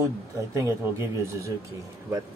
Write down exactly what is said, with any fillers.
I think it will give you Suzuki, but